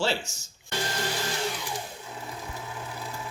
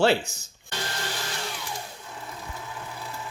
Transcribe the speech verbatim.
place.